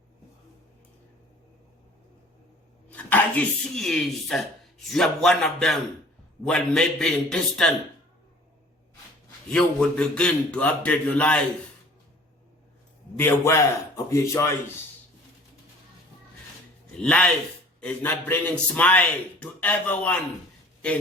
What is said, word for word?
Are you serious? You have one of them. Well, maybe in distance, you will begin to update your life. Be aware of your choice. Life is not bringing smile to everyone.